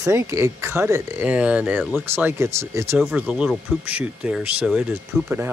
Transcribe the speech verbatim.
I think it cut it, and it looks like it's it's over the little poop chute there, so it is pooping out.